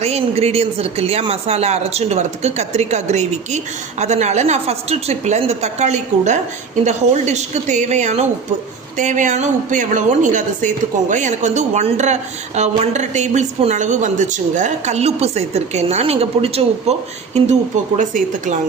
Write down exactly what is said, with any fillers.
நிறைய இன்க்ரீடியன்ஸ் இருக்குது இல்லையா மசாலா அரைச்சிட்டு வரதுக்கு கத்திரிக்காய் கிரேவிக்கு. அதனால் நான் ஃபஸ்ட்டு ட்ரிப்பில் இந்த தக்காளி கூட இந்த ஹோல் டிஷ்க்கு தேவையான உப்பு தேவையான உப்பு எவ்வளவோ நீங்கள் அதை சேர்த்துக்கோங்க. எனக்கு வந்து ஒன்றரை ஒன்றரை டேபிள் ஸ்பூன் அளவு வந்துச்சுங்க. கல்லுப்பு சேர்த்துருக்கேன்னா நீங்கள் பிடிச்ச உப்போ இந்து உப்போ கூட சேர்த்துக்கலாங்க.